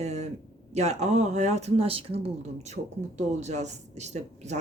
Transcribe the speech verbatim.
Ee, yani aa hayatımın aşkını buldum, çok mutlu olacağız, işte zaten